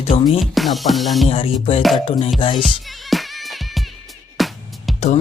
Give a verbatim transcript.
తోమి నా పనులన్నీ అరిగిపోయేటట్టున్నాయి గాయస్.